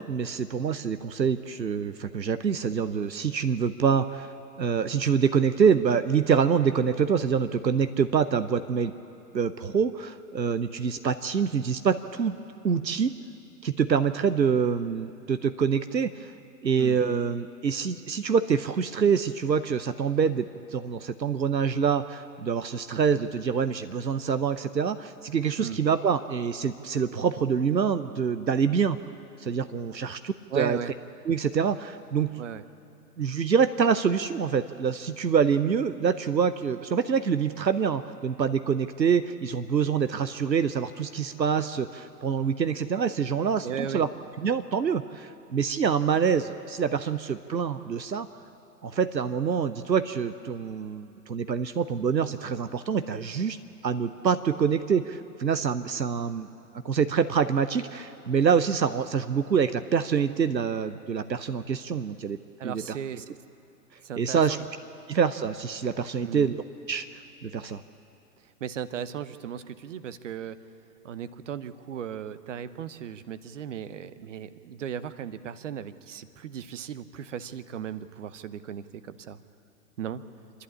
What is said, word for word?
Mais c'est pour moi, c'est des conseils que enfin, que j'applique, c'est-à-dire de si tu ne veux pas, heu, si tu veux déconnecter, bah, littéralement déconnecte-toi, c'est-à-dire ne te connecte pas à ta boîte mail, heu, pro, heu, n'utilise pas Teams, n'utilise pas tout outil qui te permettrait de, mmh, de te connecter et heu et si si tu vois que tu es frustré, si tu vois que ça t'embête d'être dans dans cet engrenage-là, d'avoir ce stress, de te dire: «Ouais, mais j'ai besoin de savoir et cetera», c'est qu'il y a quelque chose qui Mmh. va pas et c'est c'est le propre de l'humain de d'aller bien. C'est-à-dire qu'on cherche tous à Ouais, être ouais. épanoui et cetera. Donc Ouais, ouais. je lui dirais: «Tu as la solution, en fait». Là, si tu veux aller mieux, là, tu vois que parce qu'en fait, il y en a qui le vivent très bien, hein, de ne pas déconnecter. Ils ont besoin d'être rassurés, de savoir tout ce qui se passe, heu, pendant le week-end et cetera et ces gens-là, tant Ouais, que ça leur ouais. fait du bien, tant mieux. Mais s'il y a un malaise, si la personne se plaint de ça, en fait, à un moment, dis-toi que ton ton épanouissement, ton bonheur, c'est très important et tu as juste à ne pas te connecter. Au final, c'est un c'est un un conseil très pragmatique, mais là aussi, ça rend ça joue beaucoup avec la personnalité de la de la personne en question. Donc il y a des il y a Alors des c'est personnalités c'est c'est et ça, je intéressant. peux faire ça, si si la personnalité Mmh. l'empêche de faire ça. Mais c'est intéressant justement ce que tu dis parce que en écoutant du coup euh, ta réponse, je me disais mais, mais il doit y avoir quand même des personnes avec qui c'est plus difficile ou plus facile quand même de pouvoir se déconnecter comme ça. Non? Tu